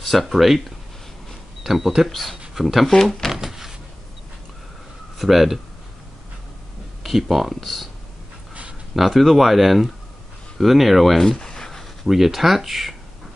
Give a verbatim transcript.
separate temple tips from temple, thread keep-ons. Now through the wide end, through the narrow end, reattach